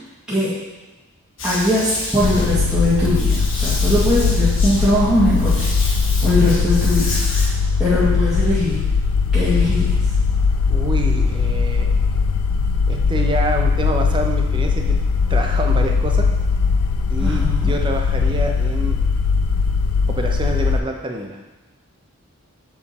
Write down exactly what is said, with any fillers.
que harías por el resto de tu vida. O sea, solo puedes hacer un trabajo menor por el resto de tu vida, pero lo puedes elegir. ¿Qué elegirías? Uy, eh, este ya es un tema basado en mi experiencia, que he trabajado en varias cosas y uh-huh. yo trabajaría en operaciones de una planta minera.